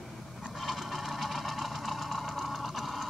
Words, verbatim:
(no speech)